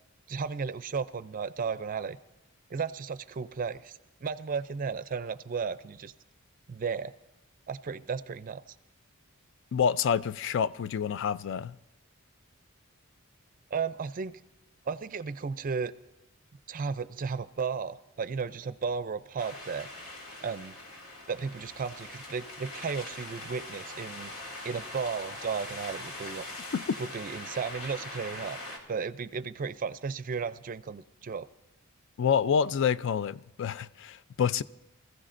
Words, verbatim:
just having a little shop on like Diagon Alley, because that's just such a cool place. Imagine working there, like turning up to work and you're just there. That's pretty. That's pretty nuts. What type of shop would you want to have there? Um, I think I think it would be cool to to have a, to have a bar, like you know, just a bar or a pub there, um, that people just come to. Because the, the chaos you would witness in in a bar on Diagon Alley would be would be insane. I mean, lots of clearing up, but it'd be it'd be pretty fun, especially if you're allowed to drink on the job. What what do they call it? But